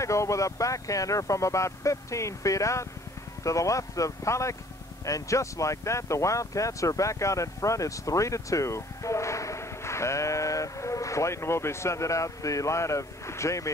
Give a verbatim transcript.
Weigel with a backhander from about fifteen feet out to the left of Pollock. And just like that, the Wildcats are back out in front. It's three to two. And Clayton will be sending out the line of Jamie